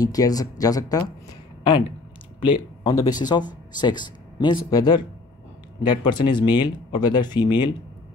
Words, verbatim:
किया जा सकता. And play on the basis of sex means whether that person is male और weather female